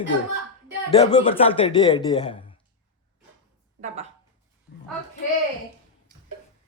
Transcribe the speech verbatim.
डब्बे पर चालतंय day day हा डबा ओके